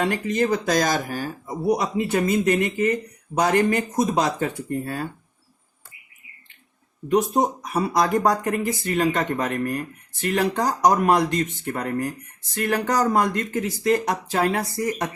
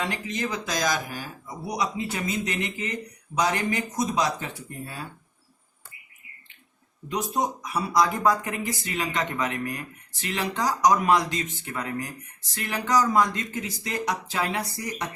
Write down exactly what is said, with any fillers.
आने के लिए वो तैयार हैं, वो अपनी ज़मीन देने के बारे में खुद बात कर चुके हैं। दोस्तों हम आगे बात करेंगे श्रीलंका के बारे में, श्रीलंका और मालदीव्स के बारे में। श्रीलंका और मालदीव के रिश्ते अब चाइना से